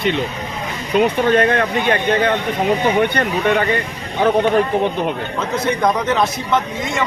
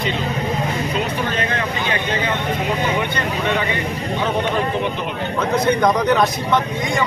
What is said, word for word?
ছিল সমস্ত জায়গায় আপনি কি এক জায়গায় আসতে সমর্থ হয়েছেন ভোটের আগে আরও কতটা ঐক্যবদ্ধ হবে? হয়তো সেই দাদাদের আশীর্বাদ নিয়েই